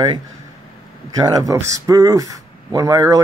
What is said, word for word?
kind of a spoof. One of my early